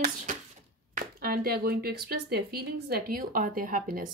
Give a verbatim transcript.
and they are going to express their feelings that you are their happiness.